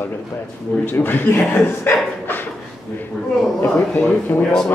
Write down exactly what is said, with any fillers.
I'll get it back from YouTube. Yes. If we pay you, can we also